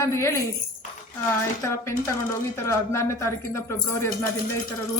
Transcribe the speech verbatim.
ಅಂತ ಹೇಳಿ ಈ ಥರ ಪೆನ್ ತಗೊಂಡೋಗಿ ಈ ಥರ ಹದಿನಾರನೇ ತಾರೀಕಿಂದ ಫೆಬ್ರವರಿ ಹದಿನಾರರಿಂದ ಈ ಥರ ರೂಲ್